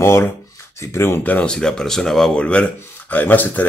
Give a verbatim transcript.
amor, si preguntaron si la persona va a volver. Además está